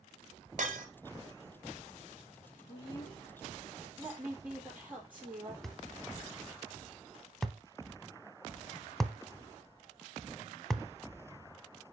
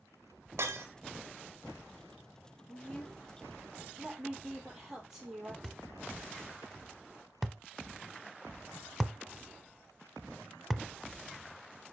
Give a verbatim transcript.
You let me be of help to you.